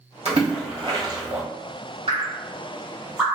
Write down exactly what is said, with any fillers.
(no speech)